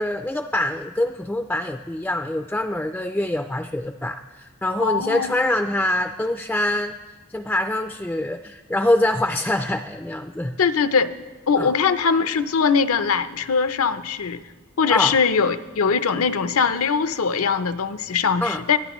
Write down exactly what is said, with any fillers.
呃，那个板跟普通的板也不一样，有专门的越野滑雪的板，然后你先穿上它登山，先爬上去，然后再滑下来那样子。对对对，我我嗯，看他们是坐那个缆车上去，或者是嗯有有一种那种像溜索一样的东西上去，嗯，但